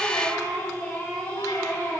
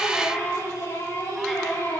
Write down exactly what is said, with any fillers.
(no speech)